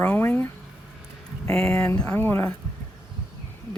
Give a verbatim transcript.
growing, and I'm gonna